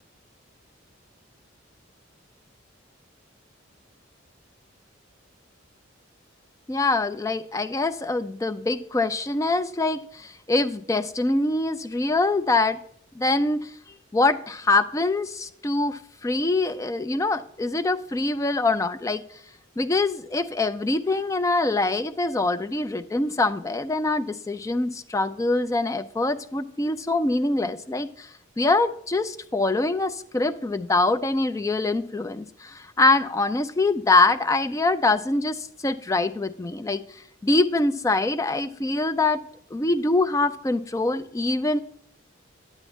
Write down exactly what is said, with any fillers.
Yeah, like I guess uh, the big question is like if destiny is real, that then what happens to free, uh, you know, is it a free will or not? Like, because if everything in our life is already written somewhere, then our decisions, struggles, and efforts would feel so meaningless. Like, we are just following a script without any real influence. And honestly, that idea doesn't just sit right with me. Like, deep inside, I feel that we do have control, even